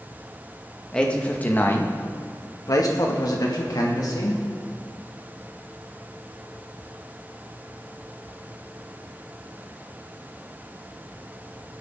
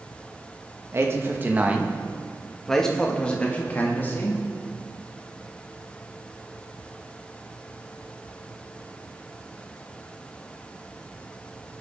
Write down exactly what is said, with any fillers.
eighteen fifty-nine, placed for presidential candidacy.